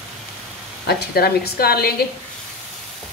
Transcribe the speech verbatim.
अच्छी तरह मिक्स कर लेंगे।